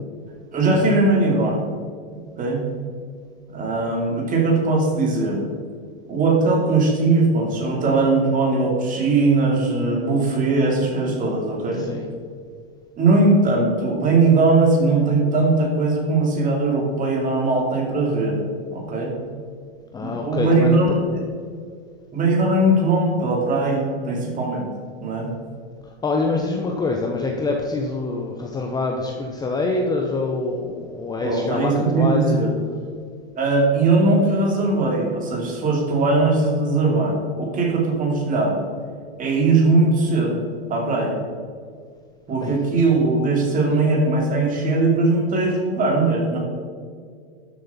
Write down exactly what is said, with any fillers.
Eu já estive em Manilá, ok? Ahm, o que é que eu te posso dizer? O hotel que eu estive, pronto, o hotel era muito bom, a nível de piscinas, eh, buffet, essas coisas todas, ok? Sim. No entanto, Benidorm assim, não tem tanta coisa como uma cidade europeia normal tem para ver, ok? Ah, ok. O Então é. Benidorm, Benidorm é muito bom pela praia, principalmente, não é? Olha, mas diz-me uma coisa, mas é que é preciso reservar espreguiçadeiras ou, ou é chegar Pronto, é lá isso com que a eu ia toalha? dizer. Ah, E eu nunca reservei, ou seja, se fores tu lá, não é preciso reservar. O que é que eu te aconselhava? É ir muito cedo para a praia, porque Aí. aquilo, desde cedo de manhã, começa a encher e depois não tens lugar mesmo.